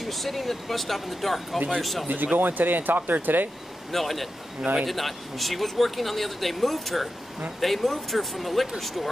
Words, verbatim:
She was sitting at the bus stop in the dark, all did by you, herself. Did you go in today and talk to her today? No, I didn't. No, no I did not. She was working on the other. They moved her. Hmm? They moved her from the liquor store.